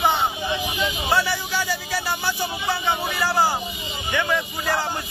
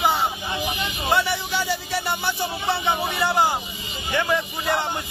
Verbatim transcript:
Bana Uganda bigenda maso mupanga mubiraba. Nemwe fundera